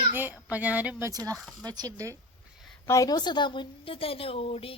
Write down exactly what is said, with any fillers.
പിന്നെ അപ്പം ഞാനും വെച്ചതാ വെച്ചിട്ടുണ്ട്. പൈനൂസ് ഇതാ മുന്നേ തന്നെ ഓടി